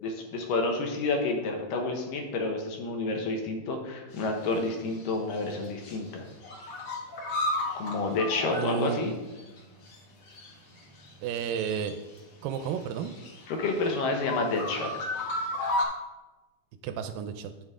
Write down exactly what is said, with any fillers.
de, de Escuadrón Suicida, que interpreta a Will Smith, pero este es un universo distinto, un actor distinto, una versión distinta. Como Deadshot o algo así. Eh, ¿Cómo, cómo, perdón? Creo que el personaje se llama Deadshot. ¿Y qué pasa con Deadshot?